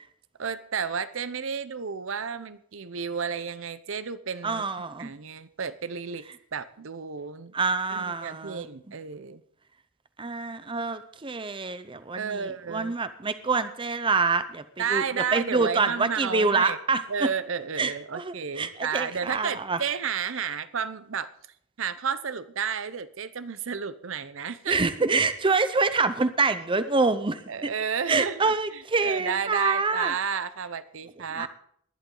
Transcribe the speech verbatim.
เออแต่ว่าเจ๊ไม่ได้ดูว่ามันกี่วิวอะไรยังไงเจ๊ดูเป็นอ๋อหาไงเปิดเป็นลิลิกแบบดูอ่ไม่มีเนื้าอเพลงเอออ่าโอเคเดี๋ยววัเอนนี้วันอแบบไม่กวนเจละเดี๋ยวไปได้ดูเดี๋ได้ยวไปดูเดี๋ยวไว้ก่อนว่ามาเมากี่วิวละ ใหม่เออเออเออโอเค โอได้เคค่เดี๋ยวถ้าเกิดเจ๊ะ หาหาความแบบหาข้อสรุปได้แล้วเดี๋ยวเจ๊จะมาสรุปใหม่นะ ช่วยช่วยถามคนแต่งด้วยงง เออ โอเคเออได้ได้ค่ะจ้าค่ะสวัสดีค่ะค่ะ